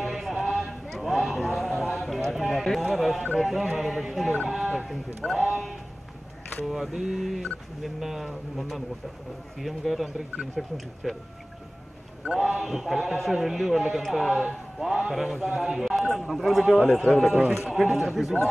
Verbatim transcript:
So అది నిన్న మొన్న అనుకుంటా సీఎం గారు అందరికి ఇన్స్ట్రక్షన్స్ ఇచ్చారు. కలెక్టర్ వెళ్ళి వాళ్ళకంతా పరామర్శించి